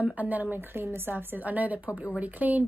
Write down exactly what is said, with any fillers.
Um, and then I'm going to clean the surfaces. I know they're probably already clean,